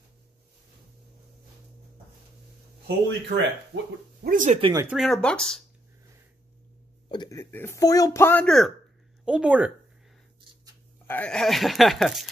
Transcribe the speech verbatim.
Holy crap. What, what, what is that thing, like three hundred bucks? Foil ponder. Old border. I,